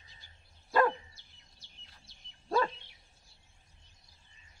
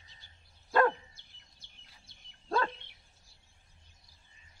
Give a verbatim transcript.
(no speech)